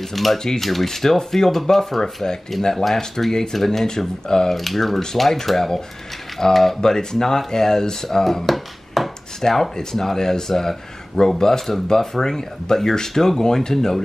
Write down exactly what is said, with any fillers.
It's much easier. We still feel the buffer effect in that last three eighths of an inch of uh, rearward slide travel, uh, but it's not as um, stout, it's not as uh, robust of buffering, but you're still going to notice